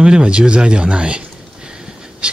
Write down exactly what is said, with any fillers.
止めれば重罪ではない。